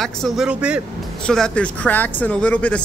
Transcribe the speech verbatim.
a little bit so that there's cracks and a little bit of